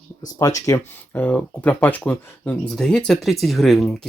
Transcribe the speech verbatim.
з пачки, купляв пачку, здається, тридцять гривень.